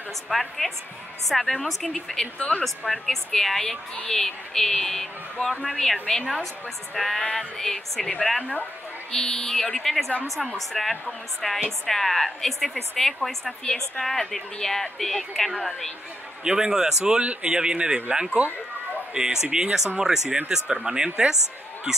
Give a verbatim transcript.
Los parques, sabemos que en, en todos los parques que hay aquí en, en Burnaby al menos, pues están eh, celebrando, y ahorita les vamos a mostrar cómo está esta, este festejo, esta fiesta del día de Canada Day. Yo vengo de azul, ella viene de blanco. Eh, si bien ya somos residentes permanentes,